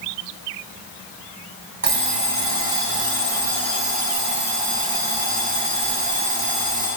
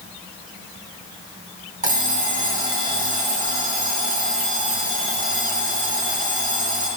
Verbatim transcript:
(no speech)